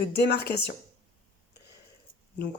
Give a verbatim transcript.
de démarcation. Donc